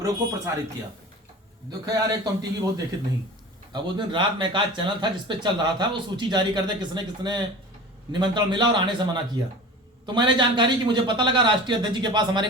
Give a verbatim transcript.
को प्रसारित किया। देखो यार, एक तो हम टीवी बहुत देखते नहीं, अब उस दिन रात में एक आज चैनल था जिसपे चल रहा था, वो सूची जारी कर दे किसने किसने निमंत्रण मिला और आने से मना किया। तो मैंने जानकारी की, मुझे पता लगा राष्ट्रीय अध्यक्ष जी के पास हमारे